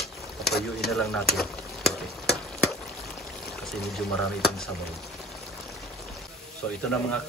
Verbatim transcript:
Papayuin na lang natin. Okay. Kasi medyo marami itong sabaw. So ito na mga